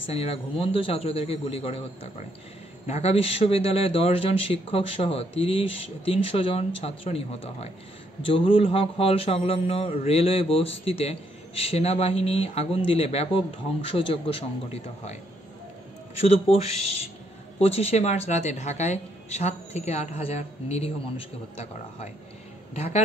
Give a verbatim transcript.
পাকিস্তানিরা ঘুমন্ত ছাত্রদেরকে গুলি করে হত্যা করে। ঢাকা বিশ্ববিদ্যালয়ে দশ জন শিক্ষক সহ তিরিশ তিনশো জন ছাত্র নিহত হয়। জহুরুল হক হল সংলগ্ন রেলওয়ে বস্তিতে সেনাবাহিনী আগুন দিলে ব্যাপক ধ্বংসযজ্ঞ সংঘটিত হয়। শুধু পঁচিশে মার্চ রাতে ঢাকায় সাত থেকে আট হাজার নিরীহ মানুষকে হত্যা করা হয়। ঢাকার